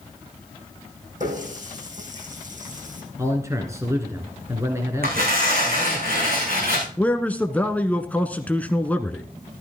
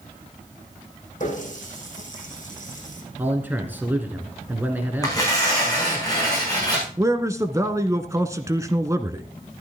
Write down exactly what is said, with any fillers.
All in turn saluted him, and when they had entered, where is the value of constitutional liberty?